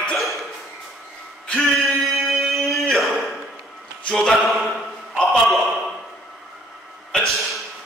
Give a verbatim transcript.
키야 조단 아빠가